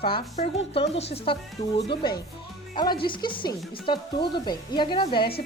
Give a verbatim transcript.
tá? Perguntando se está tudo bem. Ela diz que sim, está tudo bem e agradece